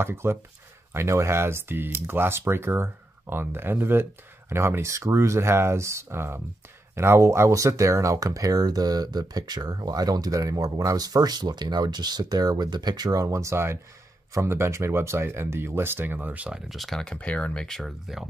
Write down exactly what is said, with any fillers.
pocket clip. I know it has the glass breaker on the end of it. I know how many screws it has. Um, and I will I will sit there and I'll compare the, the picture. Well, I don't do that anymore, but when I was first looking, I would just sit there with the picture on one side from the Benchmade website and the listing on the other side and just kind of compare and make sure that they all